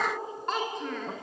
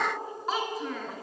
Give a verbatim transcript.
Egg time.